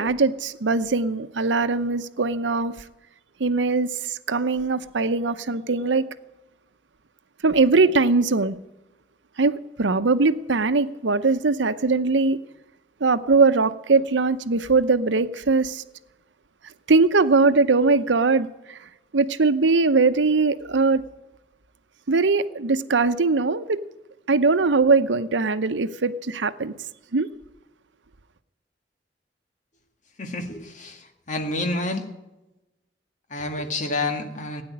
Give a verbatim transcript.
Gadgets buzzing, alarm is going off, emails coming of piling off something like from every time zone. I would probably panic. What is this? Accidentally uh, approve a rocket launch before the breakfast? Think about it. Oh my god, which will be very, uh, very disgusting. No, but I don't know how I'm going to handle if it happens. Hmm? And meanwhile, I am Ed Sheeran and